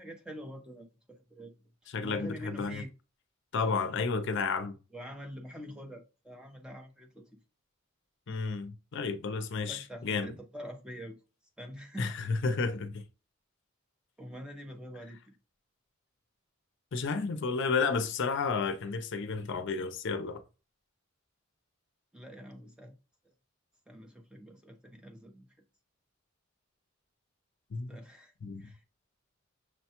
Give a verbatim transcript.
حاجات حلوة برضه أنا كنت بحب. شكلك ومحامي بتحب حاجات. بنوتي، طبعا ايوه كده يا عم. وعمل محامي خلع، فعمل لا عمل حاجات لطيفة. امم طيب خلاص ماشي بجدع، أنت جامد. بتعرف بيا أوي. استنى. أمال أنا ليه بتغيب عليك كده؟ مش عارف والله بقى، بس بصراحة كان نفسي اجيب انت عربية، بس يلا بقى. لا يا عم سهل سهل. استنى أشوف لك بقى سؤال تاني أرزق من كده. استنى.